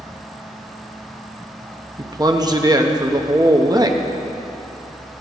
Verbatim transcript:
He plunged it in for the whole length.